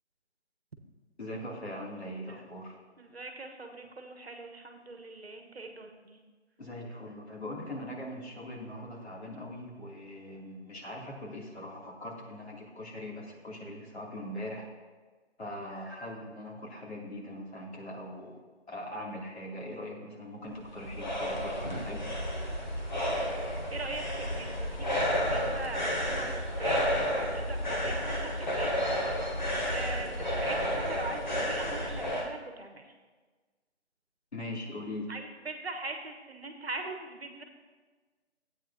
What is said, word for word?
ازيك يا وفاء، عاملة ايه الأخبار؟ ازيك يا صبري؟ كله حلو الحمد لله. انت ايه الدنيا؟ زي الفل. وفاء بقولك أنا راجع من الشغل النهاردة تعبان قوي ومش عارف آكل ايه الصراحة. فكرت في إن أنا أجيب كشري، بس الكشري لسه واكله امبارح. فحابب إن أنا آكل حاجة جديدة مثلا كده، أو أعمل حاجة. ايه رأيك مثلا؟ ممكن تقترحي لي كده طبق ولا حاجة؟ ايه رأيك في البيتزا؟ في بيتزا كده اسمها بيتزا بيتزا بحرية اسمها بيتزات. آه بتساعدك انت لو عايز طريقة متشابهة تتعمل. ماشي، قوليلي. عايز بيتزا؟ حاسس ان انت عاوز بيتزا؟